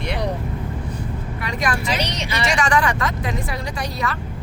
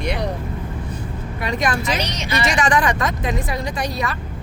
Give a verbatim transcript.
कारण की आमचे जे दादा राहतात त्यांनी सांगितलं ताई या